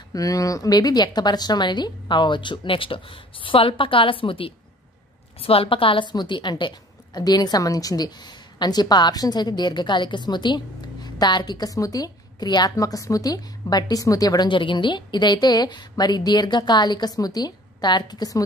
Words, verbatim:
Maybe వ్యక్తపరచడం అనేది అవ్వచ్చు. Next స్వల్పకాల స్మృతి. స్వల్పకాల స్మృతి అంటే దేనికి సంబంధించింది అని చెప్పి ఆప్షన్స్ అయితే దీర్ఘకాలిక స్మృతి, తార్కిక స్మృతి, క్రియాత్మక స్మృతి, బట్టి స్మృతి ఇవ్వడం జరిగింది. ఇదైతే మరి దీర్ఘకాలిక స్మృతి, తార్కిక స్మృతి